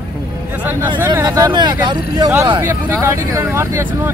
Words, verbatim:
ये सब नशे में है, दारू पी के, दारू पिए पूरी गाड़ी की मार दिया।